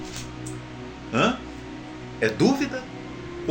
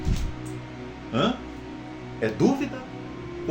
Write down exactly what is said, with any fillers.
Hã? É dúvida?